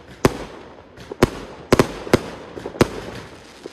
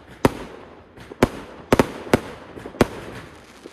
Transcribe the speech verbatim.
(no speech)